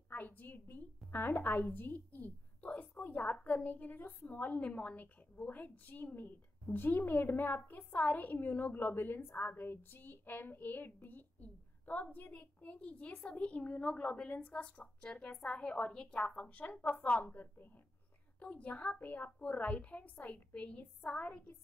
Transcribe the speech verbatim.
I G D and I जी ई। तो इसको याद करने के लिए जो स्मॉल निमोनिक है वो है जी मेड। जी मेड में आपके सारे इम्यूनोग्लोबुलिन्स आ गए, G M A D E. तो अब ये देखते हैं कि ये सभी इम्यूनोग्लोबुलिन्स का स्ट्रक्चर कैसा है और ये क्या फंक्शन परफॉर्म करते हैं। तो यहाँ पे आपको राइट हैंड साइड पे ये सारे के